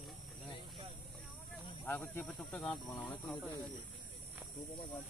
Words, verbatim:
aku cepet cepet kan malam itu.